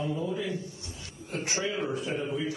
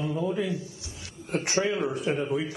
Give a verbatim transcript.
Unloading the trailers that we